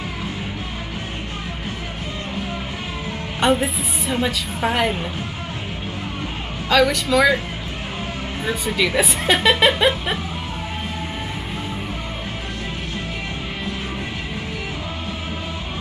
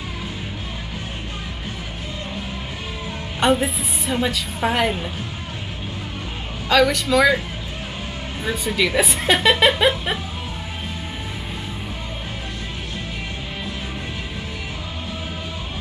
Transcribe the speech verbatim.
Oh, this is so much fun. I wish more groups would do this.